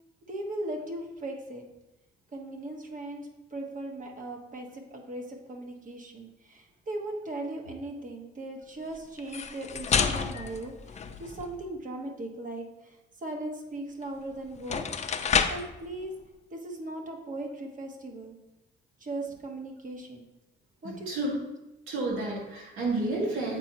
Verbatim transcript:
They will let you fix it. Convenience friends prefer ma- uh, passive aggressive communication. They won't tell you anything, they'll just change their Instagram bio to something dramatic like silence speaks louder than words. But please, this is not a poetry festival, just communication. What do you True, think? true that. And real friends